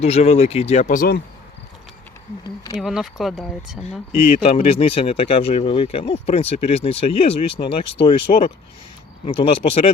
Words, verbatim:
Дуже великий діапазон. І воно вкладається, да? І Ступні. Там різниця не така вже й велика. Ну, в принципі, різниця є, звісно, на сто сорок. От у нас посередині